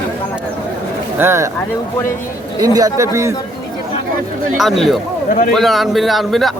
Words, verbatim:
হ্যাঁ ইন্ডিয়াতে পিস আনলিও বললেন আনবি না আনবি না